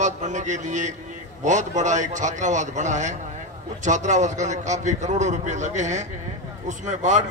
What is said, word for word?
बनने के लिए बहुत बड़ा एक छात्रावास बना है। उस छात्रावास का काफी करोड़ों रुपए लगे हैं। उसमें बाढ़